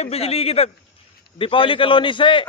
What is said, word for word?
बिजली की दीपावली कॉलोनी से